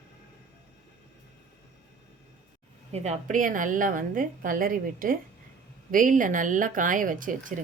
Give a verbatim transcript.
இது அப்படியே நல்லா வந்து கலரி விட்டு வெயிலில் நல்லா காய வச்சு வச்சுருங்க.